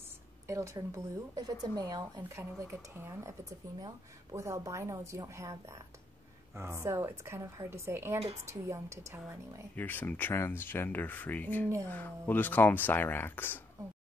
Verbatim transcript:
it'll turn blue if it's a male and kind of like a tan if it's a female. But with albinos, you don't have that. Oh. So it's kind of hard to say, and it's too young to tell anyway. You're some transgender freak. No. We'll just call them Cyrax.